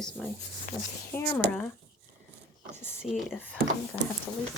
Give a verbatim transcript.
use my, my camera to see if I think I have to loosen